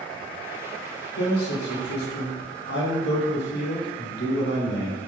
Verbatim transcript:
Yes, it's interesting. I will totally feel it and do what I may.